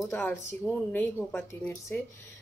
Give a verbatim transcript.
बहुत आलसी हूँ, नहीं हो पाती मेरे से।